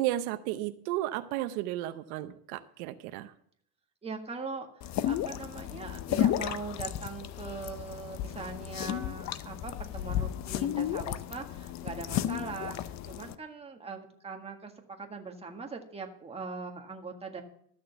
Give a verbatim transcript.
Menyiasati itu apa yang sudah dilakukan, Kak, kira-kira? Ya kalau, apa namanya, tidak mau datang ke misalnya, apa, pertemuan rutin dan harus mah, nggak ada masalah. Cuman kan, eee, karena kesepakatan bersama setiap, eee, anggota da